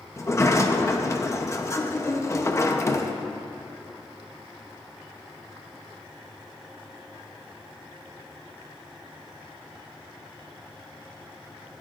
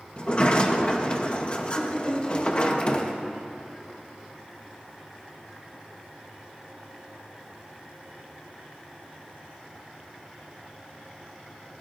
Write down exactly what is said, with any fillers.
(no speech)